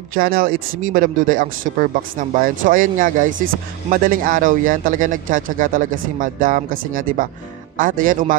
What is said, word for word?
Channel, it's me, Madam Duday, ang Superbox ng Bayan. So ayan nga guys, is madaling araw yan. Talaga nagtsatsaga talaga si Madam kasi nga diba. At ayan, umaga